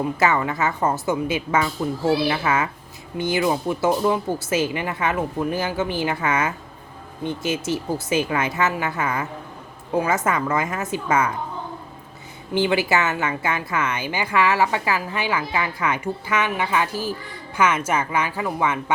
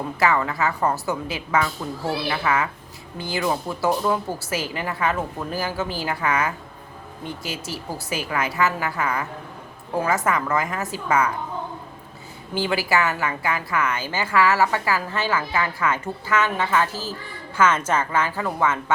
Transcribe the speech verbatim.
เก่านะคะของสมเด็จบางขุนพรหมนะคะมีหลวงปู่โตร่วมปลุกเสกเนี่ยนะคะหลวงปู่เนื่องก็มีนะคะมีเกจิปลุกเสกหลายท่านนะคะองค์ละสามร้อยห้าสิบบาทมีบริการหลังการขายแม่ค้ารับประกันให้หลังการขายทุกท่านนะคะที่ผ่านจากร้านขนมหวาน